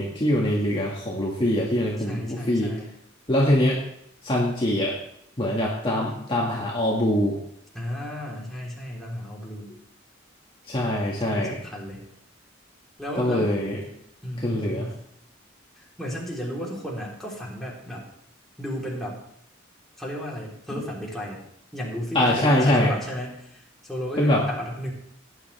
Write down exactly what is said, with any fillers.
ที่อยู่ในเรือของลูฟี่อ่ะที่อยู่ในกลุ่มลูฟี่แล้วทีนี้ซันจิอ่ะเหมือนกับตามตามหาออบูอ่าใช่ใช่ตามหาออบูใช่ใช่สำคัญเลยแล้วก็เลยขึ้นเรือเหมือนซันจิจะรู้ว่าทุกคนอ่ะก็ฝันแบบแบบดูเป็นแบบเขาเรียกว่าอะไรเพ้อฝันไปไกลอย่างลูฟี่อ่าใช่ใช่ใช่ไหมโซโลก็เป็นแบบอันดับหนึ่ง